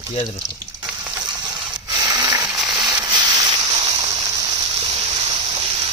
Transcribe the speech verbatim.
পেঁয়াজ রসুন